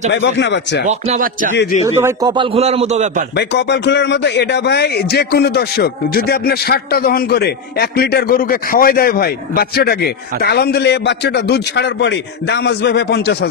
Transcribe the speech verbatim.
ভাই বকনা বাচ্চা, বকনা বাচ্চা তো ভাই কপাল খোলার মতো ব্যাপার। ভাই কপাল খোলার মতো এটা ভাই, যে কোনো দর্শক যদি আপনার ষাটটা দহন করে এক লিটার গরুকে খাওয়াই দেয় ভাই বাচ্চাটাকে, তা আলহামদুলিল্লাহ বাচ্চাটা দুধ ছাড়ার পরে দাম আসবে ভাই পঞ্চাশ হাজার।